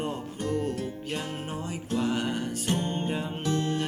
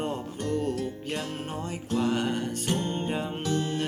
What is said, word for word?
รอบโลกยังน้อยกว่าทรงดำ